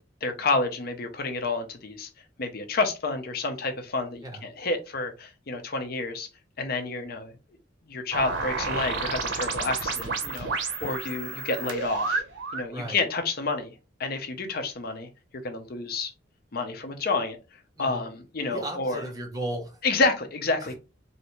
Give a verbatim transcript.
their college, and maybe you're putting it all into these, maybe a trust fund or some type of fund that you yeah. can't hit for, you know, twenty years, and then you're, you know, your child breaks a leg or has a terrible accident, you know, or you, you get laid off. You know, you right. can't touch the money. And if you do touch the money, you're going to lose money from withdrawing it. Um, you know, the opposite or of your goal. Exactly, exactly.